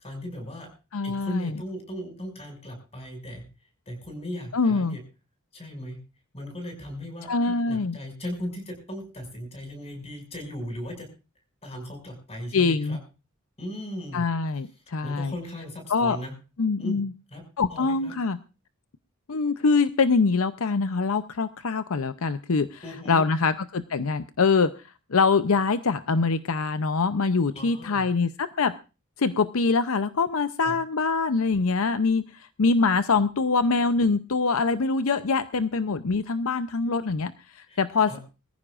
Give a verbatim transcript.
การที่แบบว่าใชอีกคนเนี่ย่ ต้อง ต้อง ต้องการกลับไป แต่ แต่คุณไม่อยากย้ายเออ นี่ย ใช่ไหม? มันก็เลยทำให้ว่า ใชเอ๊ะ หนักใจ ่ ฉันควรที่จะต้องตัดสินใจยังไงดี จะอยู่หรือว่าจะตามเขากลับไปใชจ่รไหมิง ครับ? อืม ใช่ ใช่ มันก็ค่อนข้างซับก็ ซ้อนนะ อือืม ม ครับ ๆ ถูกตต่อ้เลยครับ งค่ะ อืม คือเป็นอย่างงี้แล้วกันนะคะ เล่าคร่าว ๆ ก่อนแล้วกัน คืออือฮึ เรานะคะ ก็คือแต่งงาน เออ เราย้ายจากอเมริกาเนาะ มาอยู่อ๋ที่ไทยอ นี่สักแบบ สิบ กว่าปีแล้วค่ะ แล้วก็มาสรคร้าับ งบ้าน อะไรอย่างเงี้ย มี มีหมา สอง ตัว แมว หนึ่ง ตัว อะไรไม่รู้เยอะแยะเต็มไปหมด มีทั้งบ้านทั้งรถ อย่างเงี้ย แต่พอ ส ครับ